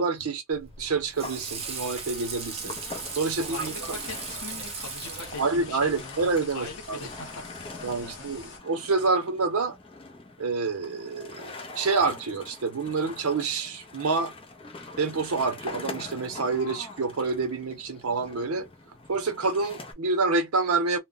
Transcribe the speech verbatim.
var ki işte dışarı çıkabilsin, kim O F P gezebilsin. Sonuçta bir aylık paket ismi kalıcı paket. Aylık aylık. Her ay ödemek. Yani işte o süre zarfında da e, şey artıyor işte bunların çalışma temposu artıyor. Adam işte mesailere çıkıyor para ödeyebilmek için falan böyle. Sonuçta kadın birden reklam vermeye